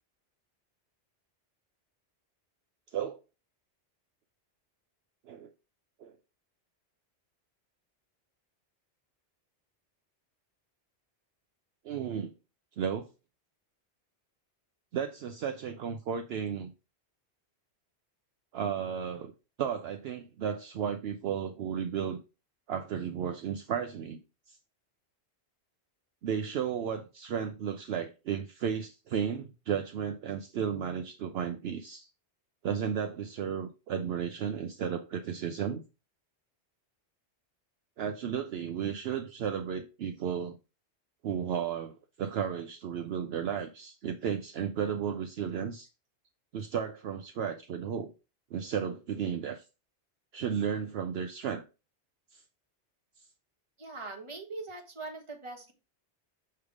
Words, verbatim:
Oh. Mm. Hello. That's a, such a comforting uh, thought. I think that's why people who rebuild after divorce inspires me. They show what strength looks like. They faced pain, judgment, and still managed to find peace. Doesn't that deserve admiration instead of criticism? Absolutely. We should celebrate people who have the courage to rebuild their lives. It takes incredible resilience to start from scratch with hope instead of pitying them. Should learn from their strength. Yeah, maybe that's one of the best